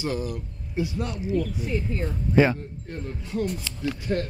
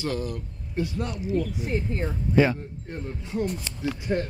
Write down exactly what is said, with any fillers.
Uh, it's not warping. You can see it here. Yeah. It'll, it'll come detached.